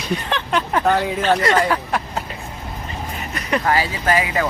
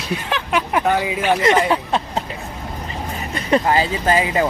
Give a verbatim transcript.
Ready झालेला आहे खायची तयारी ठेवा.